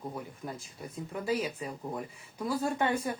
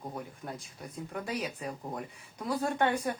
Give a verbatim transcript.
алкоголь, значить хтось їм продає цей алкоголь. Тому звертаюся